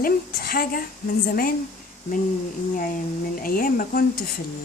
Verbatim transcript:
علمت حاجة من زمان، من يعني من أيام ما كنت في